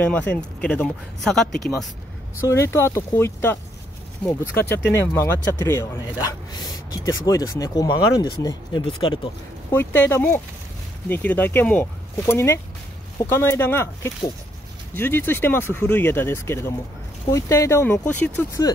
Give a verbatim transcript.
れませんけれども、下がってきます。それとあとこういった、もうぶつかっちゃってね、曲がっちゃってるような枝。木ってすごいですね。こう曲がるんですね。ぶつかると。こういった枝も、できるだけもう、ここにね、他の枝が結構充実してます。古い枝ですけれども。こういった枝を残しつつ、